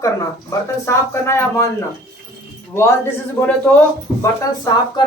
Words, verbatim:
करना, बर्तन साफ करना या मांजना। वॉश डिशेस बोले तो बर्तन साफ कर